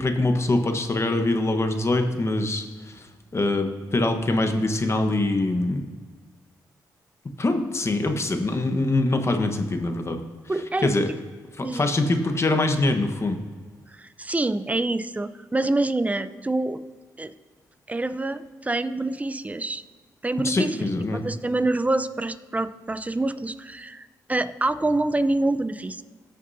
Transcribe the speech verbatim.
para que uma pessoa pode estragar a vida logo aos dezoito, mas uh, ter algo que é mais medicinal e... Pronto, sim, eu percebo. Não, não faz muito sentido, na verdade. É, Quer dizer, faz sentido porque gera mais dinheiro, no fundo. Sim, é isso. Mas imagina, tu... Erva tem benefícios. Tem benefícios. Sim, pode ser sistema nervoso para, para, para os teus músculos. Uh, álcool não tem nenhum benefício.